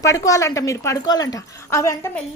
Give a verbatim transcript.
పడుకోవాలంట, మీరు పడుకోవాలంట. అవి అంట మెల్ల